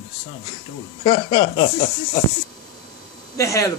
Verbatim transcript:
Son of a dope. The hell